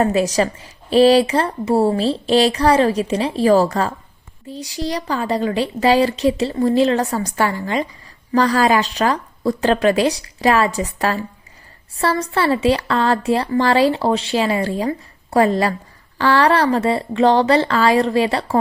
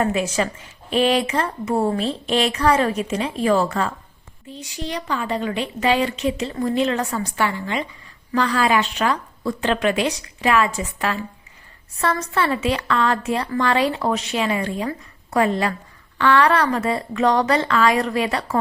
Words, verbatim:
സന്ദേശം: ഏക ഭൂമി ഏകാരോഗ്യത്തിന് യോഗ. ദേശീയ പാതകളുടെ ദൈർഘ്യത്തിൽ മുന്നിലുള്ള സംസ്ഥാനങ്ങൾ: മഹാരാഷ്ട്ര, ഉത്തർപ്രദേശ്, രാജസ്ഥാൻ. സംസ്ഥാനത്തെ ആദ്യ മറൈൻ ഓഷ്യാനേറിയം കൊല്ലം. ആറാമത് ഗ്ലോബൽ ആയുർവേദ